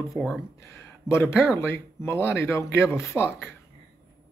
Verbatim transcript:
for him. But apparently, Milani don't give a fuck.